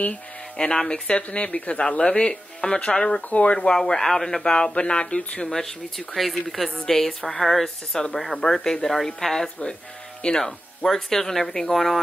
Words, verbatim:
and I'm accepting it because I love it. I'm gonna try to record while we're out and about, but not do too much, be too crazy, because this day is for her. It's to celebrate her birthday that already passed, but you know, work schedule and everything going on.